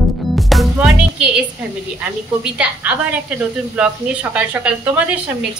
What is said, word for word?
good morning K S family, আমি কবিতা আবার একটা নতুন ব্লগ নিয়ে সকাল সকাল তোমাদের সামনে